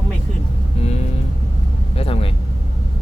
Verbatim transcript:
ไม่ขึ้นอืมแล้วทำไง